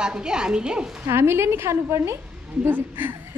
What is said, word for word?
हामीले हामीले नि खानुपर्ने बुझ्यो।